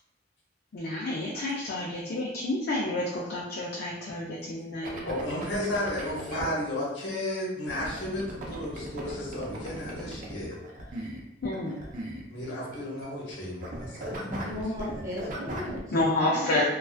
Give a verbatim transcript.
Nej, type تارگتی به کی میزنی؟ بهت گفتم چرا تایپ تارگتی میزنی؟ خب این پسر اون فریاد که نقشه به درست درست حسابی که نداشت دیگه میرفت بیرون اوکی بود مثلا محافظ